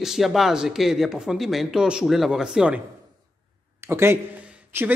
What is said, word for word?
sia base che di approfondimento sulle lavorazioni. Ok? Ci